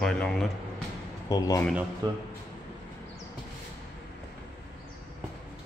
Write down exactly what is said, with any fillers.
Paylanılır. Pol laminatdır.